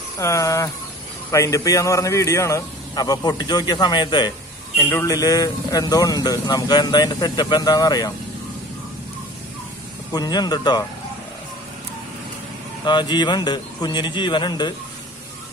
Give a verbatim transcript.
Wind up ചെയ്യാന്ന് പറഞ്ഞ video ആണ്. അപ്പൊ പൊട്ടിച്ചു നോക്കിയ സമയത്ത് എന്റെ ഉള്ളില് എന്തോ ഉണ്ട്. നമുക്ക് എന്താ അതിന്റെ സെറ്റപ്പ് എന്താന്ന് അറിയാം. കുഞ്ഞുണ്ട് കേട്ടോ, ജീവനുണ്ട്, കുഞ്ഞിന് ജീവനുണ്ട്.